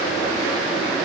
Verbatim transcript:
(no speech)